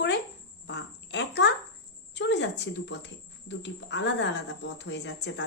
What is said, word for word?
করে বা একা চলে যাচ্ছে দুপথে, দুটি আলাদা আলাদা পথ হয়ে যাচ্ছে।